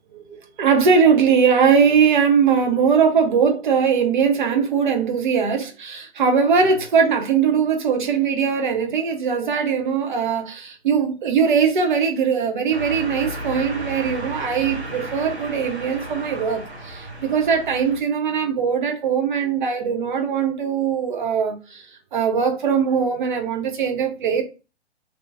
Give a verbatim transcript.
Absolutely. I am uh, more of a both uh, ambience and food enthusiast. However, it's got nothing to do with social media or anything. It's just that you know, uh, you you raised a very gr- very very nice point where you know I prefer good ambience for my work because at times you know when I'm bored at home and I do not want to uh, uh, work from home and I want to change of place,